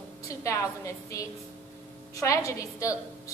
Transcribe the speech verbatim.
two thousand six, tragedy struck